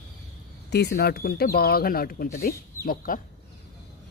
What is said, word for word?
తీసి నాటుకుంటే బాగా నాటుకుంటుంది మొక్క.